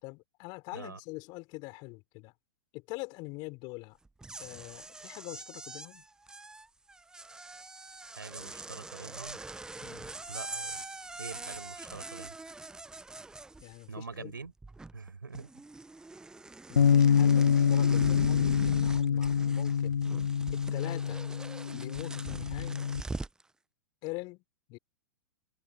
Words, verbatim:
طب انا تعالى اه نسأل سؤال كده حلو كده. التلات انميات دول آه في حاجة مشتركة بينهم؟ حاجة مشتركة بينهم؟ لا. ايه الحاجة المشتركة بينهم؟ يعني ان مفيش هما حاجة، جامدين. في حاجة مشتركة بينهم ان هم ممكن التلاتة بيموتوا في النهاية. ايرين